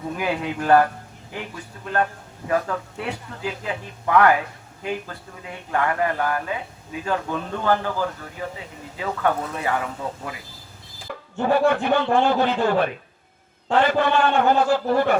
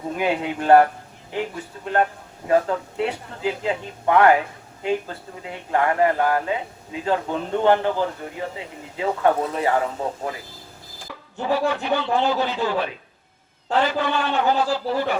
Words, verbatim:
ঘুমে সেইবিলাক সেই বস্তুবিলাক সিহঁতৰ টেষ্টটো যেতিয়া সি পায় সেই বস্তুবিলাক সেই লাহে লাহে লাহে লাহে নিজৰ বন্ধু বান্ধৱৰ জৰিয়তে সি নিজেও খাবলৈ আৰম্ভ কৰে। যুৱকৰ জীৱন ধ্বংস কৰি দিব পাৰে, তাৰে প্ৰমাণ আমাৰ সমাজত বহুত আছে।